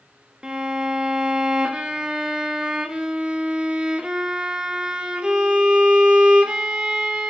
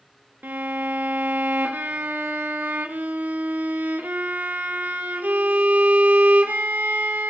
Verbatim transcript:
(no speech)